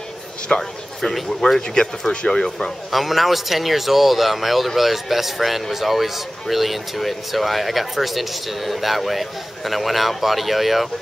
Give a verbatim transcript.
start for you? Where did you get the first yo-yo from? Um, when I was ten years old, uh, my older brother's best friend was always really into it, and so I, I got first interested in it that way. And I went out, bought a yo-yo.